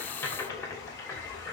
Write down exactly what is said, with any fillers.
(no speech)